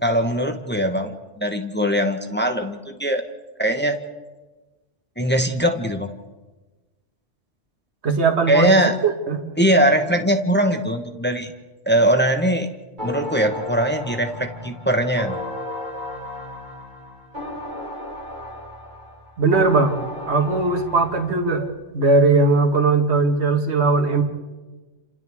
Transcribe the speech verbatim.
Kalau menurutku ya Bang, dari gol yang semalam itu dia kayaknya nggak sigap gitu Bang. Kesiapan Kayaknya posisi. iya refleksnya kurang gitu untuk dari eh, Onana ini menurutku ya kekurangannya di refleks kipernya. Bener bang, aku sepakat juga dari yang aku nonton Chelsea lawan M U.